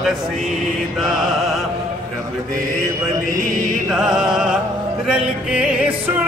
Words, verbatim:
सीधा प्रभु देव लीला रल के सुन